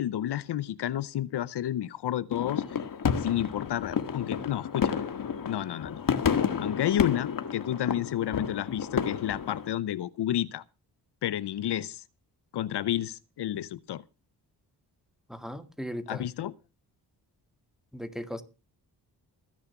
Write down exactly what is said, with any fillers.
el doblaje mexicano siempre va a ser el mejor de todos, sin importar, aunque, no, escucha, no, no, no, no. Aunque hay una, que tú también seguramente lo has visto, que es la parte donde Goku grita, pero en inglés, contra Bills, el Destructor. Ajá, ¿qué grita? ¿Has visto? ¿De qué cosa?